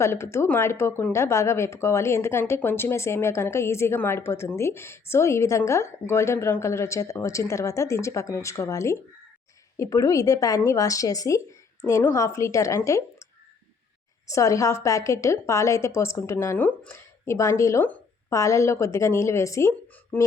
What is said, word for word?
కలుపుతూ మాడిపోకుండా బాగా వేపుకోవాలి. ఎందుకంటే కొంచెమే సేమియా కనుక ఈజీగా మాడిపోతుంది. సో ఈ విధంగా గోల్డెన్ బ్రౌన్ కలర్ వచ్చే వచ్చిన తర్వాత దించి పక్కన ఉంచుకోవాలి. ఇప్పుడు ఇదే ప్యాన్ని వాష్ చేసి నేను హాఫ్ లీటర్ అంటే సారీ హాఫ్ ప్యాకెట్ పాలు అయితే పోసుకుంటున్నాను. ఈ బాండీలో పాలల్లో కొద్దిగా నీళ్ళు వేసి